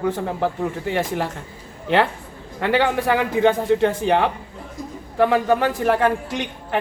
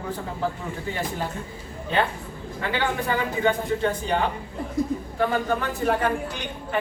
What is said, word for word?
sampai empat puluh detik ya silakan. Ya. Nanti kalau misalkan dirasa sudah siap, teman-teman silakan klik